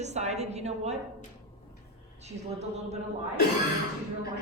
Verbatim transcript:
decided, you know what? She's lived a little bit of life. She's realized